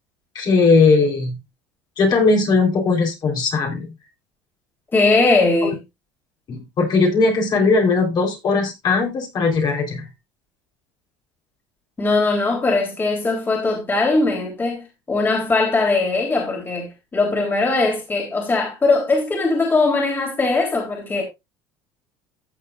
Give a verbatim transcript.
que yo también soy un poco irresponsable, ¿Qué? porque yo tenía que salir al menos dos horas antes para llegar allá. No, no, no, pero es que eso fue totalmente una falta de ella, porque lo primero es que, o sea, pero es que no entiendo cómo manejaste eso, porque